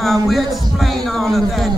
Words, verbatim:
Uh, we explain all of that